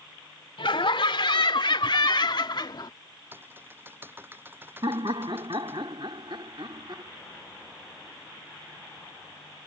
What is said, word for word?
(no speech)